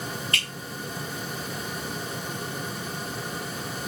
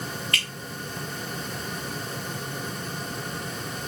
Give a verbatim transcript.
(no speech)